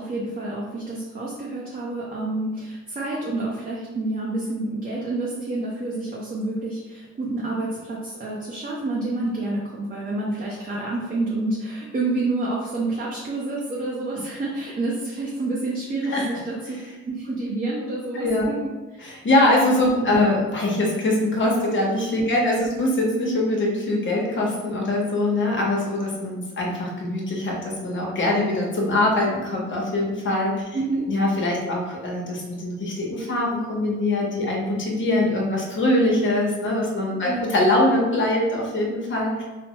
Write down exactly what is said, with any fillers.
Auf jeden Fall auch, wie ich das rausgehört habe, ähm, Zeit und auch vielleicht 'n ja, 'n bisschen Geld investieren dafür, sich auch so 'n wirklich guten Arbeitsplatz, äh, zu schaffen, an dem man gerne kommt. Weil wenn man vielleicht grade anfängt und irgendwie nur auf so 'nem Klappstuhl sitzt oder so was, dann ist es vielleicht so 'n bisschen schwierig, sich da zu motivieren oder so was. Ja. Ja, also so 'n, äh, weiches Kissen kostet ja nicht viel Geld. Also, es muss jetzt nicht unbedingt viel Geld kosten oder so, ne? Aber so, dass man's einfach gemütlich hat, dass man auch gerne wieder zum Arbeiten kommt auf jeden Fall. Mhm. Ja, vielleicht auch, äh, das mit den richtigen Farben kombiniert, die einen motivieren, irgendwas Fröhliches, ne, dass man bei guter Laune bleibt auf jeden Fall.